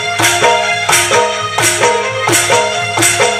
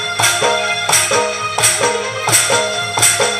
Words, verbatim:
(no speech)